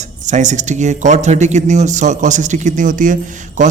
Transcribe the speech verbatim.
Sine sixty की है। Cot thirty कितनी और कॉस सिक्सटी कितनी होती है? कॉस